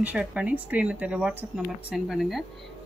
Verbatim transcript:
Screenshot பண்ணி ஸ்க்ரீனில் தெரிய வாட்ஸ்அப் நம்பருக்கு சென்ட் பண்ணுங்கள்.